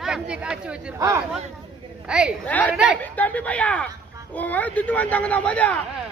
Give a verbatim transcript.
கஞ்சி காய்ச்சி வச்சிருப்பாங்க. ஏய் தம்பி பையா திட்டு வந்தாங்க தான் பாதியா